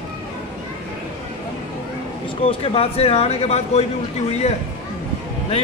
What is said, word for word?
उसको उसके बाद से आने के बाद कोई भी उल्टी हुई है?